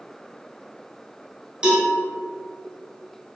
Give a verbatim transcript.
(no speech)